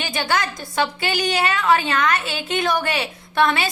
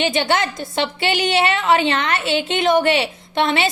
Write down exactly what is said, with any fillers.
ये जगत सबके लिए है और यहाँ एक ही लोग है, तो हमें